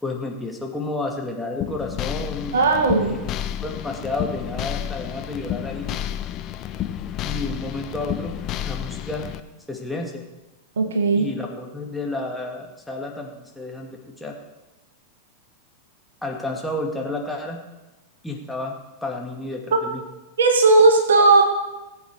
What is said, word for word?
pues me empiezo como a acelerar el corazón, fue demasiado, tenía hasta ganas de llorar ahí. Y de un momento a otro la música se silencia. Okay. Y las voces de la sala también se dejan de escuchar. Alcanzo a voltear la cara y estaba Paganini detrás de mí. ¡Qué susto!